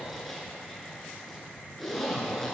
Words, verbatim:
(no speech)